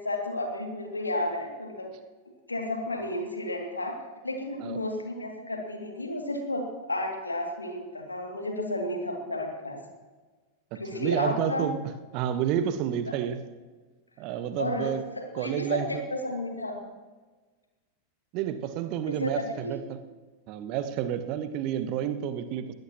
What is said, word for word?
Sorry मुझे याद है मतलब कैसा था ये इंसिडेंट था, लेकिन हाँ। मोस्टली हेल्प करती नहीं थी, वो सिर्फ आर्ट क्लास में होता था, मुझे पसंद नहीं था उसका आर्ट क्लास अच्छा नहीं आर्ट क्लास तो क्योंकि हाँ मुझे भी पसंद नहीं था ये अ, मतलब और कॉलेज लाइफ में फेवरेट पसंद नहीं था। नहीं नहीं पसंद तो मुझे मैथ्स फेवरेट था। हाँ मैथ्स फेवरेट था लेकिन ये ड्राइंग तो बिल्कुल ही पसंद